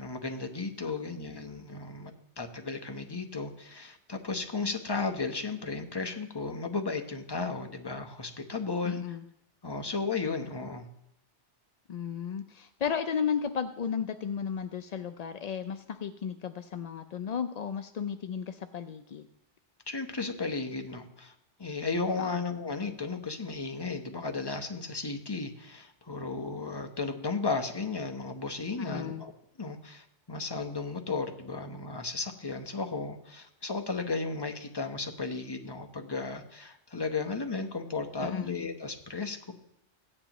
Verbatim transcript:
maganda dito, ganyan, tatagal kami dito. Tapos kung sa travel, syempre, impression ko, mababait yung tao, di ba? Hospitable. Mm. Oh, so, ayun. Oh. Mm. Pero ito naman kapag unang dating mo naman doon sa lugar, eh, mas nakikinig ka ba sa mga tunog o mas tumitingin ka sa paligid? Syempre sa paligid, no? Eh, ayoko nga ng ano, eh, tunog kasi maingay. Di ba kadalasan sa city, puro uh, tunog ng bus, ganyan, mga busina, mm. no? Mga sound ng motor, di ba? Mga sasakyan. So ako, gusto ko talaga yung makikita mo sa paligid, no? Kapag uh, talagang, alam mo yun, komportable, mm. tas presko.